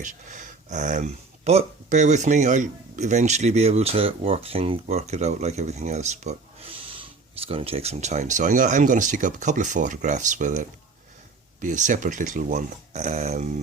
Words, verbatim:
Um, but bear with me, I'll eventually be able to work thing, work it out like everything else, but it's going to take some time. So I'm, I'm going to stick up a couple of photographs with it, be a separate little one. Um,